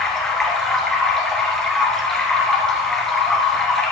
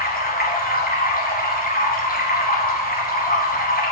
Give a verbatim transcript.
(no speech)